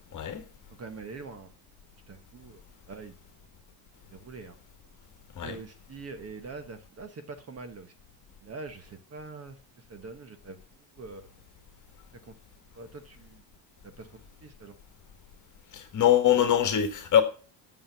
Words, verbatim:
Ouais. Faut quand même aller loin. Je t'avoue, euh, là, il est roulé. Hein. Ouais. Et, aussi, et là, là, là c'est pas trop mal là aussi. Là, je sais pas ce que ça donne, je t'avoue. Euh, ça continue. Toi, toi, tu n'as pas trop de pistes alors? Non, non, non, j'ai. Alors,